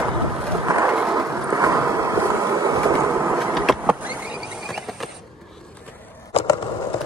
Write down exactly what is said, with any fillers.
(no speech)